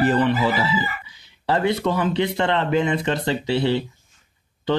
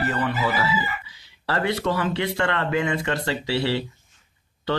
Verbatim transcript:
P A one होता है। अब इसको हम किस तरह बैलेंस कर सकते हैं, तो